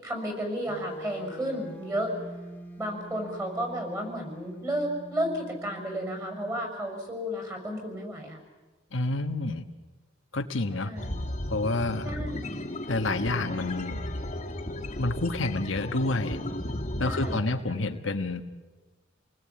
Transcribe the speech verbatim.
ทำเบเกอรี่อะค่ะแพงขึ้นเยอะบางคนเขาก็แบบว่าเหมือนเลิกเลิกกิจการไปเลยนะคะเพราะว่าเขาสู้ราคาต้นทุนไม่ไหวอะอืมก็จริงใช่เนาะเพราะว่าใช่หลายๆอย่างมันมันคู่แข่งมันเยอะด้วยแล้วคือตอนเนี้ยผมเห็นเป็น